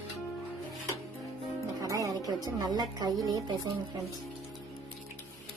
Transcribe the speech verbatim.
இந்த கடாயை இறக்கி வச்சு நல்லா கையிலேயே பிசைங்க ஃப்ரெண்ட்ஸ்.